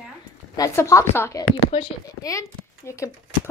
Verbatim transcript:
That's a pop socket. You push it in, you can